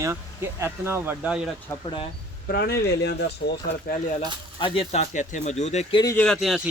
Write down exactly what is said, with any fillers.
कि इतना वड्डा जिहड़ा छप्पड़ है पुराने वेलियां दा सौ साल पहले वाला अजे तक इत्थे मौजूद है। किहड़ी जगह ते